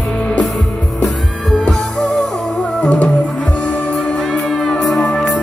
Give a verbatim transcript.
(no speech)